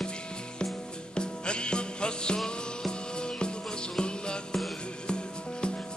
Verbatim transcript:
And the hustle